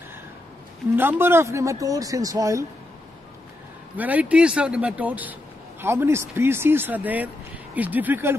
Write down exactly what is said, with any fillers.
Number of nematodes in soil, varieties of nematodes, how many species are there is difficult